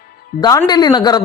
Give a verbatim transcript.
ದಾಂಡೇಲಿ ನಗರದ